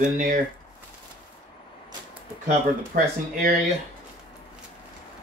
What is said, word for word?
in there to cover the pressing area.